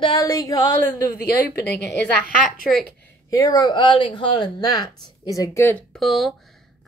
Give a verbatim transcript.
Erling Haaland of the opening is a hat-trick hero Erling Haaland. That is a good pull.